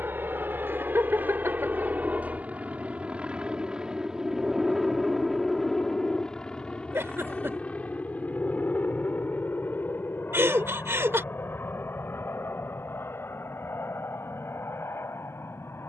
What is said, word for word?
(no speech)